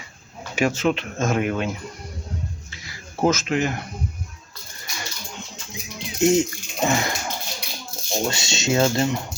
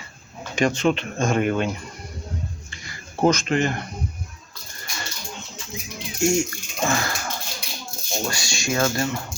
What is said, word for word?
п'ятсот гривень коштує. І ось ще один